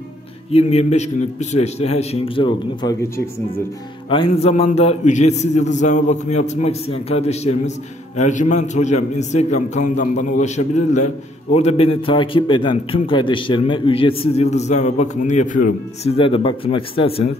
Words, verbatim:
yirmi yirmi beş günlük bir süreçte her şeyin güzel olduğunu fark edeceksinizdir. Aynı zamanda ücretsiz yıldızlama bakımı yaptırmak isteyen kardeşlerimiz Ercüment Hocam Instagram kanalından bana ulaşabilirler. Orada beni takip eden tüm kardeşlerime ücretsiz yıldızlama bakımını yapıyorum. Sizler de baktırmak isterseniz